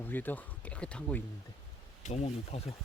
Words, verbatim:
위에다 깨끗한 거 있는데 너무 높아서